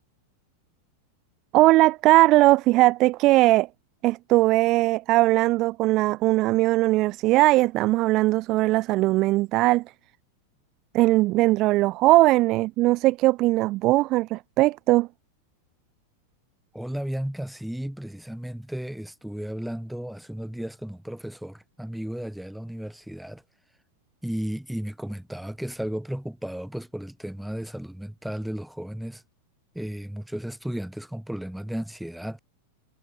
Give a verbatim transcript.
Hola Carlos, fíjate que estuve hablando con la- un amigo en la universidad y estamos hablando sobre la salud mental en- dentro de los jóvenes. No sé qué opinas vos al respecto. Hola Bianca, sí, precisamente estuve hablando hace unos días con un profesor amigo de allá de la universidad y, y me comentaba que está algo preocupado pues por el tema de salud mental de los jóvenes, eh, muchos estudiantes con problemas de ansiedad.